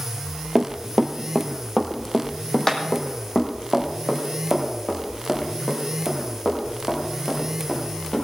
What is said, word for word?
(no speech)